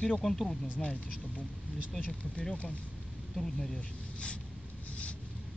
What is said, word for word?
Поперек он трудно, знаете, чтобы листочек поперек он трудно режет.